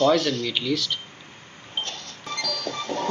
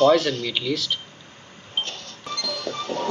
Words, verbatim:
poison me at least.